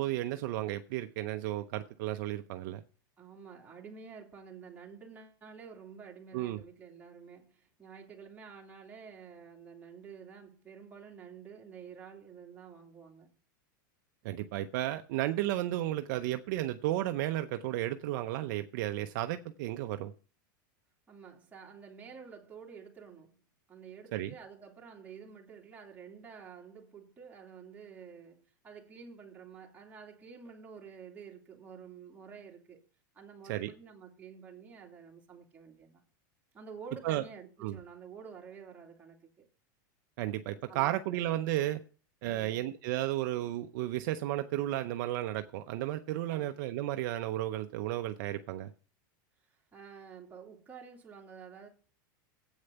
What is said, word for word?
போது என்ன சொல்லுவாங்க? எப்படி இருக்கு? என்ன சொ கருத்துக்கள்லாம் சொல்லியிருப்பாங்கல்ல? ஆமா. அடிமையா இருப்பாங்க. இந்த நண்டுனாலே ரொம்ப அடிமை தான் எங்க ம். வீட்ல எல்லாருமே. ஞாயிற்றுக்கிழமை ஆனாலே அந்த நண்டு தான் பெரும்பாலும் நண்டு, இந்த இறால் இததான் வாங்குவாங்க. கண்டிப்பா. இப்ப நண்டுல வந்து உங்களுக்கு அது எப்படி அந்த தோட மேல இருக்க தோட எடுத்துருவாங்களா? இல்ல எப்படி? அதில சதைப்பத்து எங்க வரும்? ஆமா. ச அந்த மேல உள்ள தோடு எடுத்துறணும். அந்த சரி. எடுத்துட்டு அதுக்கப்புறம் அந்த இது மட்டும் இருக்குல்ல, அத ரெண்டா வந்து புட்டு அத வந்து அத கிளீன் பண்ற மா ஆனா அத கிளீன் பண்ண ஒரு இது இருக்கு. ஒரு முறை இருக்கு. அந்த சரி. முறைப்படி நம்ம கிளீன் பண்ணி அத நம்ம சமைக்க வேண்டியது தான். அந்த ஓடு இப்ப தனியா எடுத்து ம். வச்சுரணும். அந்த ஓடு வரவே வராது கணக்குக்கு. கண்டிப்பா. இப்ப காரக்குடியில சமைக்கிறப்ப. வந்து அ ம். எந் ஏதாவது ஒரு உ விசேஷமான திருவிழா இந்த மாரிலாம் நடக்கும். அந்த மாரி திருவிழா ஆமா. நேரத்தில எந்த மாரியான உறவுகள் உணவுகள் தயாரிப்பாங்க? ஆ இப்ப உக்காரின்னு சொல்லுவாங்க. அதாவது